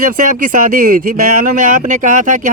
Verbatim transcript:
जब से आपकी शादी हुई थी बयानों में आपने कहा था कि